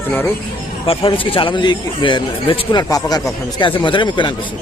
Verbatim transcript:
Performance కి చాలా మంది మెచ్చుకున్నారు పాప గారి పర్ఫార్మెన్స్ కి. యాజ్ మొదట మీకు ఎలా అనిపిస్తుంది?